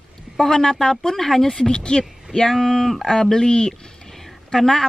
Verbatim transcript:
pohon Natal pun hanya sedikit yang uh, beli. Karena